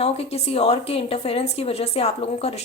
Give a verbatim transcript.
हो कि किसी और के इंटरफेरेंस की वजह से आप लोगों का